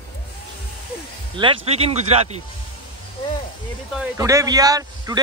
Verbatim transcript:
Let's speak in Gujarati. Today we are today